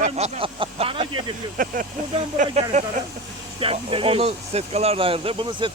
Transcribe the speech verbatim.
Para gelip buradan buraya gelip sana. Onu setkalar da ayırdı. Bunu set